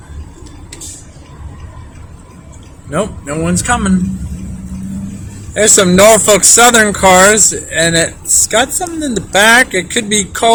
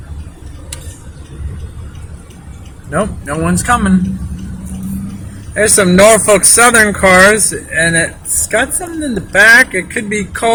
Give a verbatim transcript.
Nope, no one's coming. There's some Norfolk Southern cars, and it's got something in the back. It could be coal.